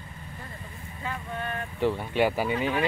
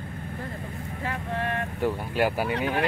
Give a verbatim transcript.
Tuh kan kelihatan ini ini